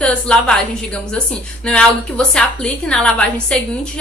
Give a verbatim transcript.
lavagem, digamos assim. Não é algo que você aplique na lavagem seguinte